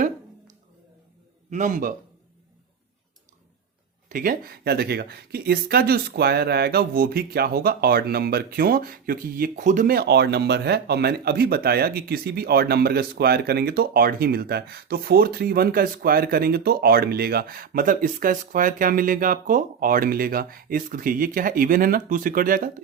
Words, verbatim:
Number, ठीक है। याद रखिएगा कि इसका जो स्क्वायर आएगा वो भी क्या होगा, ऑड नंबर। क्यों? क्योंकि ये खुद में ऑड नंबर है और मैंने अभी बताया कि किसी भी ऑड नंबर का स्क्वायर करेंगे तो ऑड ही मिलता है। तो फोर थ्री वन का स्क्वायर करेंगे तो ऑड मिलेगा, मतलब इसका स्क्वायर क्या मिलेगा आपको, ऑड मिलेगा। इस देखिए ये क्या है, इवन है ना, टू से कट जाएगा तो